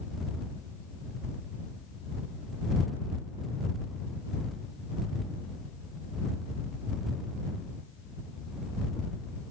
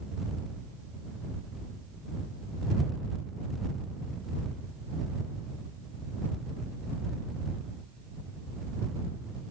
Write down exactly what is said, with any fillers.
(no speech)